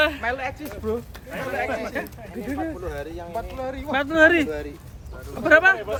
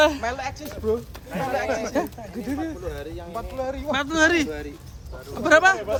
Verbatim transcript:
Melo eksis, Bro. Melo eksis. empat puluh hari yang ini. empat puluh hari. Berapa?